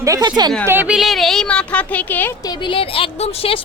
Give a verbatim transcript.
দেখেছেন টেবিলের এই মাথা থেকে টেবিলের একদম শেষ